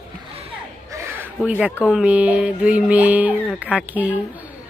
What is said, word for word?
ওই দেখো মেয়ে, দুই মেয়ে আর কাকি।